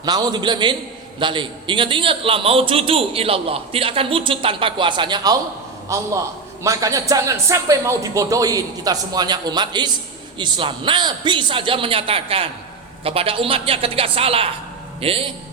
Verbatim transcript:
Na'udzubillah min dzalik. Ingat-ingatlah maujudu ilallah, tidak akan wujud tanpa kuasanya Allah. Makanya jangan sampai mau dibodohin. Kita semuanya umat is Islam. Nabi saja menyatakan kepada umatnya ketika salah, eh,